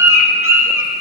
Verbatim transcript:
(no speech)